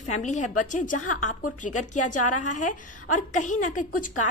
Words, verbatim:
family है, बच्चे, जहां आपको ट्रिगर किया जा रहा है और कहीं ना कहीं कुछ